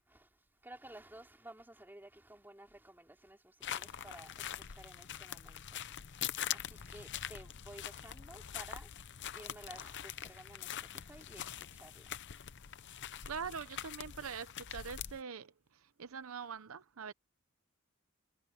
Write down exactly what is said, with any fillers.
Creo que las dos vamos a salir de aquí con buenas recomendaciones musicales para escuchar en este momento. Así que te voy dejando para irme las descargando en Spotify y escucharlas. Claro, yo también para escuchar este esa nueva banda. A ver.